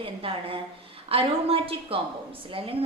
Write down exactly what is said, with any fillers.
എന്താണ്? അരോമാറ്റിക് കോമ്പൗണ്ട്സിൽ അല്ലെങ്കിൽ